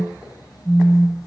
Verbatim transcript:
(no speech)